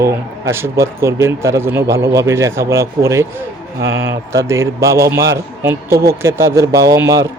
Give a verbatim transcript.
এবং আশীর্বাদ করবেন তারা যেন ভালোভাবে লেখাপড়া করে তাদের বাবা মার অন্তপক্ষে তাদের বাবা মার